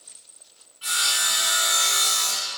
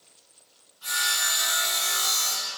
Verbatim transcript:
(no speech)